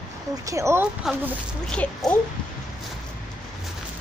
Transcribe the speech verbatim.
이렇게 어 방금 이렇게 어